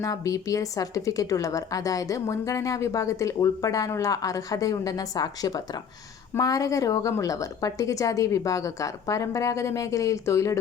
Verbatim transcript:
B P L certificate ഉള്ളവർ, അതായത് മുൻഗണനാ വിഭാഗത്തിൽ ഉൾപ്പെടാനുള്ള അർഹതയുണ്ടെന്ന സാക്ഷ്യപത്രം, മാരക രോഗമുള്ളവർ, പട്ടികജാതി വിഭാഗക്കാർ, പരമ്പരാഗത മേഖലയിൽ തൊഴിലെടുക്കുന്നവർ